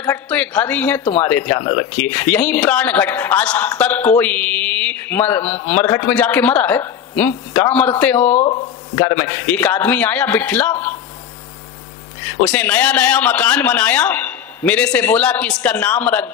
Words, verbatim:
घट तो ये घर ही है, तुम्हारे ध्यान रखिए, यही प्राण घट। आज तक कोई मर, मरघट में जाके मरा है? कहां मरते हो? घर में। एक आदमी आया बिठला, उसने नया नया मकान बनाया, मेरे से बोला कि इसका नाम रख